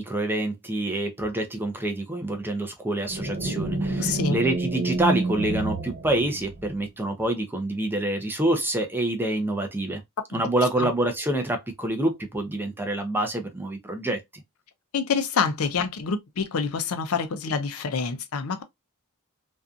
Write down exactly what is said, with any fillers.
Microeventi e progetti concreti coinvolgendo scuole e associazioni. Sì. Le reti digitali collegano più paesi e permettono poi di condividere risorse e idee innovative. Ah, Una buona giusto. collaborazione tra piccoli gruppi può diventare la base per nuovi progetti. È interessante che anche gruppi piccoli possano fare così la differenza, ma